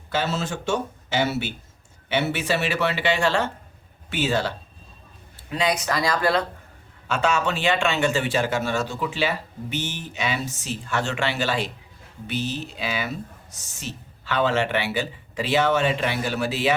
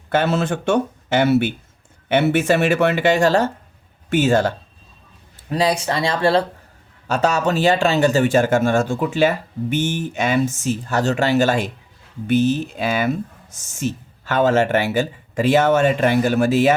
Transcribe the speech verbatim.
काय म्हणू शकतो, एम बी. एम बीचा मिड पॉईंट काय झाला, पी झाला. नेक्स्ट, आणि आपल्याला आता आपण या ट्रायंगलचा विचार करणार आहोत. कुठल्या, बी एम सी. हा जो ट्रायंगल आहे बी एम सी हा वाला ट्रायंगल. तर यावाल्या ट्रायंगलमध्ये या